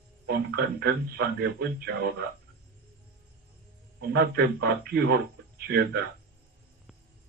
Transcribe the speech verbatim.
konkanten sange bo jaura onate baki hor ko cheda